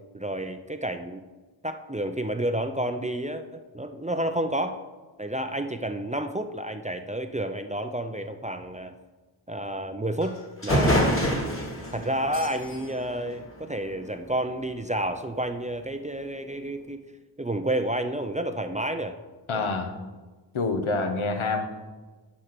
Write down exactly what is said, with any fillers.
rồi cái cảnh tắc đường khi mà đưa đón con đi á, nó nó nó không có. Thành ra anh chỉ cần năm phút là anh chạy tới trường, anh đón con về trong khoảng uh, mười phút. Mà thật ra anh uh, có thể dẫn con đi, đi dạo xung quanh cái cái, cái, cái, cái, cái, cái vùng quê của anh nó cũng rất là thoải mái nữa. À, chú cha nghe ham.